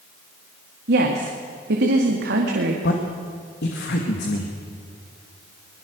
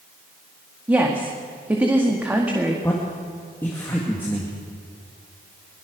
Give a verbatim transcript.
Yes, if it isn't contrary. Well, it frightens me.